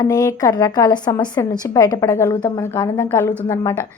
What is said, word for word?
అనేక రకాల సమస్యల నుంచి బయటపడగలుగుతాం, మనకు ఆనందం కలుగుతుంది అనమాట.